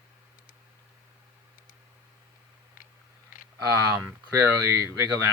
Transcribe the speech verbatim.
Um, clearly, Wiggle